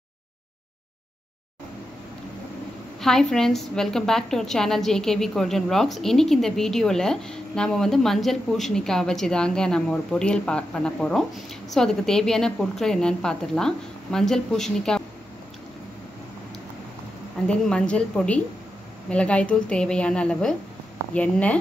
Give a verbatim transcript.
Hi friends, welcome back to our channel J K V Golden Vlogs. இன்னைக்கு இந்த வீடியோல நாம வந்து மஞ்சள் பூசணிக்காய் வச்சு தாங்க நம்ம ஒரு பொரியல் பண்ண போறோம். சோ அதுக்கு தேவையான பொருட்கள் என்னன்னு பாத்துறலாம். மஞ்சள் பூசணிக்காய் and then மஞ்சள் பொடி, மிளகாய் தூள் தேவையான அளவு, எண்ணெய்